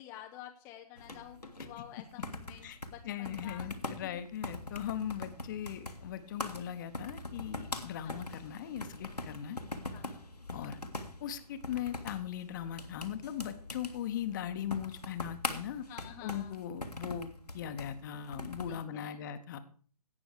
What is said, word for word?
याद हो आप शेयर करना चाहो, कुछ हुआ हो ऐसा मोमेंट बचपन का? राइट है। तो हम बच्चे बच्चों को बोला गया था कि ड्रामा करना है या स्किट करना है, हाँ, और उस स्किट में फैमिली ड्रामा था। मतलब बच्चों को ही दाढ़ी मूछ पहना के ना हाँ, हाँ, उनको वो किया गया था, बूढ़ा ठीक है। बनाया गया था।